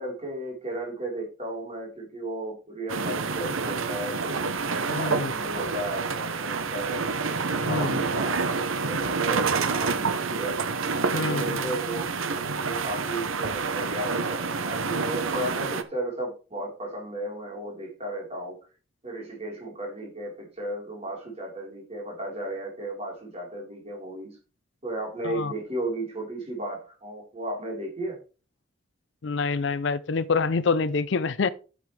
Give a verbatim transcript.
करके केरल के देखता हूँ मैं, क्योंकि वो रियल पिक्चर सब बहुत पसंद है, मैं वो देखता रहता हूँ। ऋषिकेश मुखर्जी के पिक्चर, बासु चैटर्जी के, भट्टाचार्य के, बासु चैटर्जी के मूवीज तो आपने एक हाँ देखी होगी, छोटी सी बात, वो वो आपने देखी है? नहीं नहीं, मैं इतनी पुरानी तो नहीं देखी मैंने।